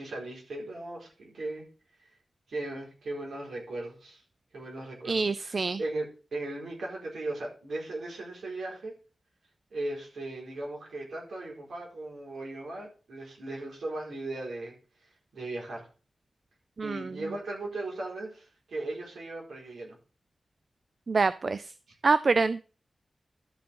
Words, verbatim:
saliste, no, qué, qué, qué, qué buenos recuerdos, qué buenos recuerdos. Y sí. En, el, en el- mi caso, que te digo, o sea, de ese, de ese, de ese viaje, este, digamos que tanto a mi papá como a mi mamá les, les gustó más la idea de, de viajar. Y llegó Mm, hasta el punto de gustarles que ellos se iban, pero yo ya no. vea pues. Ah, pero